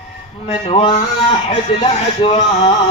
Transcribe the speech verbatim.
من واحد لعدوان